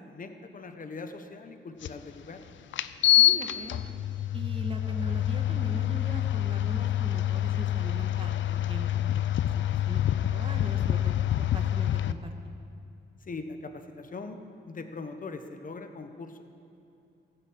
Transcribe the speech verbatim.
conecta con la realidad social y cultural del lugar. Sí, lo creo. Y la tecnología también ayuda a formar nuevos promotores en salud mental, por ejemplo, capacitaciones virtuales o recursos fáciles de compartir. Sí, la capacitación de promotores se logra con cursos